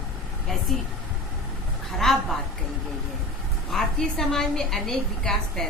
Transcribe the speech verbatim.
ऐसी खराब बात कही गई है। भारतीय समाज में अनेक विकास